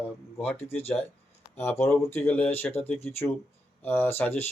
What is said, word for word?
গুয়াহাটিতে যায়। পরবর্তীকালে সেটাতে কিছু সাজেশন